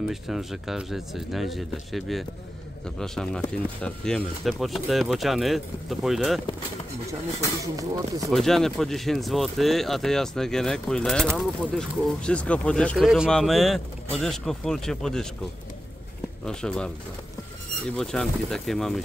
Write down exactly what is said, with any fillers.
Myślę, że każdy coś znajdzie dla siebie. Zapraszam na film, startujemy. Te, po, te bociany, to po ile? Bociany po dziesięć złotych. Bociany po dziesięć złotych, a te jasne Gienek po ile? Samo po dyszku. Wszystko po dyszku to mamy. Po dyszku w furcie po dyszku. Proszę bardzo. I bocianki takie mamy.